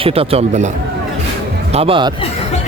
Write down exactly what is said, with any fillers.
সেটা চলবে না। আবার